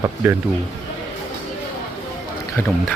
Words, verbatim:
ครับเดินดูขนม